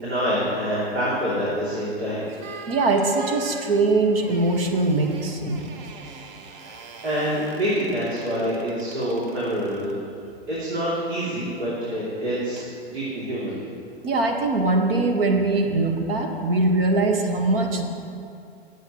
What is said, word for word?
annoying and pampered at the same time. Yeah, it's such a strange emotional mix. And maybe that's why it's so memorable. It's not easy, but uh, it's deeply human. Yeah, I think one day when we look back, we'll realize how much